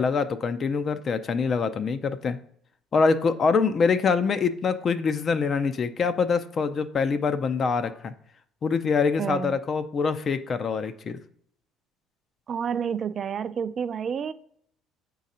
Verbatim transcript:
लगा तो कंटिन्यू करते हैं, अच्छा नहीं लगा तो नहीं करते हैं। और आज को- और मेरे ख्याल में इतना क्विक डिसीजन लेना नहीं चाहिए। क्या पता फ- जो पहली बार बंदा आ रखा है, पूरी तैयारी के साथ आ हम्म। रखा हो, पूरा फेक कर रहा हो हर एक चीज। और नहीं तो क्या यार, क्योंकि भाई